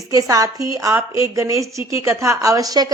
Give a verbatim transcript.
इसके साथ ही आप एक गणेश जी की कथा अवश्य